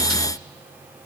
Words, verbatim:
(no speech)